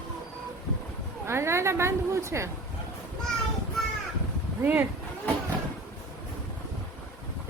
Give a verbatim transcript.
આના બાંધવું છે હે